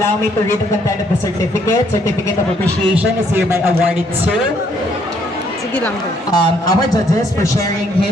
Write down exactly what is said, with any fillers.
Allow me to read the content of the certificate. Certificate of Appreciation is hereby awarded to um, our judges for sharing his